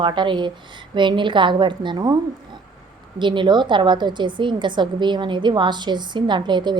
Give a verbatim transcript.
Water వేడి నీళ్ళు కాగబెడుతున్నాను గిన్నెలో. తర్వాత వచ్చేసి ఇంకా సగ్గుబియ్యం అనేది వాష్ చేసి దాంట్లో అయితే